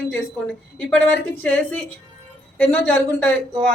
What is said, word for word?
చేసుకోండి. ఇప్పటి వరకు చేసి ఎన్నో జరుగుంటాయి.